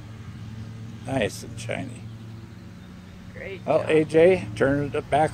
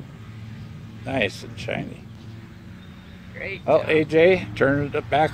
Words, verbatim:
Nice and shiny. Great. Well, A J, turn it back